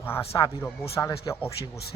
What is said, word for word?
ဟာစပြီးတော့ Mo Salah ရဲ့ option ကို